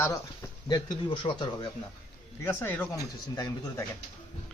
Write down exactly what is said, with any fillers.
আরো দেড় থেকে দুই বছর বাচ্চা হবে আপনার। ঠিক আছে, এরকম হচ্ছে চিন্তা করেন, ভিতরে দেখেন।